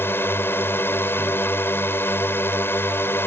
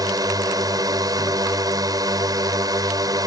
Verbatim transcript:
(no speech)